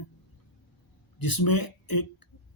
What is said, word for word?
जिसमें एक